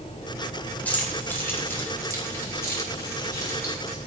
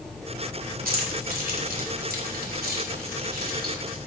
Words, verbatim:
(no speech)